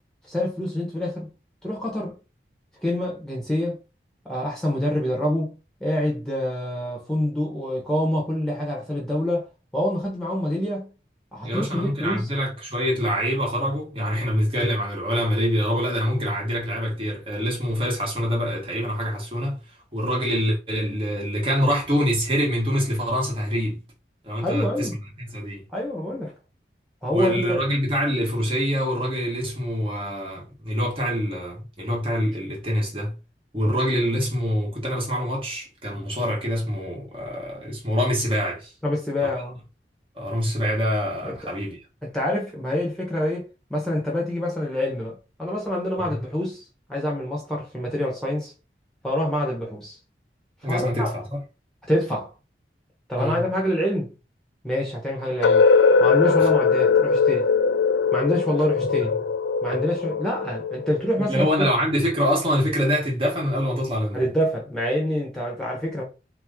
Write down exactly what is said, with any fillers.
تستاهل الفلوس اللي انت في الاخر تروح قطر. في كلمه جنسيه، آه، احسن مدرب يدربه، قاعد آه، فندق واقامه كل حاجه على حساب الدوله. واول ما خدت معاهم ميداليه يا حطيت باشا انا كميه ممكن اعدي فلوس. لك شويه لعيبه خرجوا، يعني احنا بنتكلم عن العلماء ليه بيهربوا، لا ده انا ممكن اعدي لك لعيبه كتير. اللي اسمه فارس حسونه ده بقى تقريبا حاجه حسونه، والراجل اللي, اللي اللي كان راح تونس هرب من تونس لفرنسا تهريب، لو انت ايوه ايوه تسمع القصه دي. ايوه بقول لك. هو ال... والراجل بتاع الفروسيه، والراجل اللي اسمه آه، اللي هو بتاع ال- اللي هو بتاع ال- التنس ده. والراجل اللي اسمه كنت انا بسمع له ماتش، كان مصارع كده اسمه آه، اسمه رامي السباعي. طب السباع. آه، رامي السباعي ده انت حبيبي. انت عارف ما هي الفكره ايه؟ مثلا انت بقى تيجي مثلا العلم بقى، انا مثلا عندنا معهد البحوث عايز اعمل ماستر في الماتيريال ساينس، فاروح معهد البحوث. لازم تدفع فهتدفع. صح؟ هتدفع. طب انا عايز اه. اعمل حاجه للعلم، ماشي هتعمل حاجه للعلم. ما عندناش والله معدات، روح اشتري. ما عندناش والله، روح اشتري. ما عندناش، لا انت بتروح اللي مثلا هو انا لو تروح. عندي فكره اصلا الفكره دي هتتدفن من قبل ما تطلع للنور. هتتدفع، مع ان انت على فكره